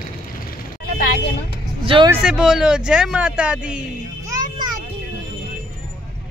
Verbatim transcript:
जोर से बोलो जय माता दी।